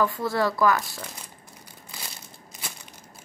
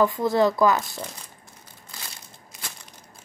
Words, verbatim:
附这个挂绳。